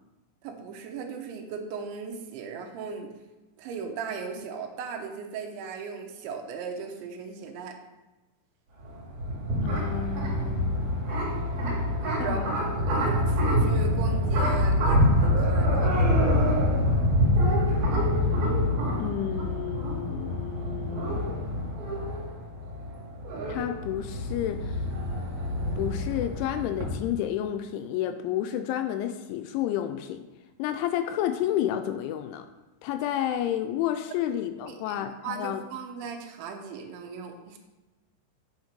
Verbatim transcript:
它不是，它就是一个东西，然后它有大有小，大的就在家用，小的就随身携带。然后出去逛街也能看到。嗯，它不是。不是专门的清洁用品，也不是专门的洗漱用品。那它在客厅里要怎么用呢？它在卧室里的话，它要它就放在茶几上用。